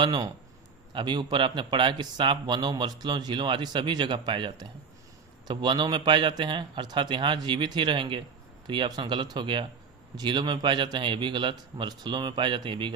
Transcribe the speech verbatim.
वनों, अभी ऊपर आपने पढ़ा है कि सांप वनों, मरुस्थलों, झीलों आदि सभी जगह पाए जाते हैं। तो वनों में पाए जाते हैं अर्थात यहाँ जीवित ही रहेंगे, तो ये ऑप्शन गलत हो गया। झीलों में पाए जाते हैं, ये भी गलत। मरुस्थलों में पाए जाते हैं, ये भी गलत।